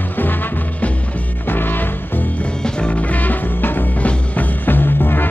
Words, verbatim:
(no speech)